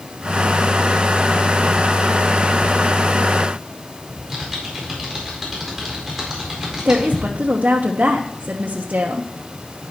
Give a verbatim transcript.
"There is but little doubt of that," said Missus Dale.